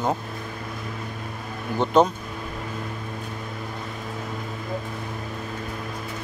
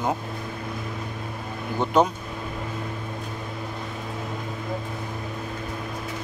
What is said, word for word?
No? Gutom.